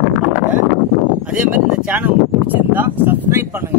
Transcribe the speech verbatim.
பண்ணுங்க. அதே மாதிரி இந்த சேனல் உங்களுக்கு பிடிச்சிருந்தா சப்ஸ்கிரைப் பண்ணுங்க.